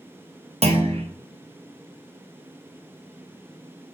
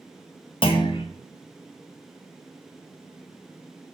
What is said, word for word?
(no speech)